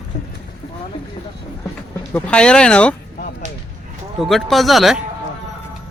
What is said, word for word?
तो फायर आहे ना हो, तो गट पास झालाय.